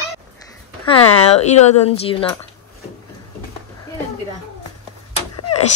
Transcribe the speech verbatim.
ಹಾ ಇರೋದೊಂದು ಜೀವನ ಏನಂತೀರಾ